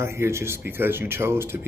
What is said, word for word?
Not here just because you chose to be.